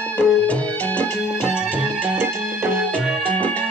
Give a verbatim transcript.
(no speech)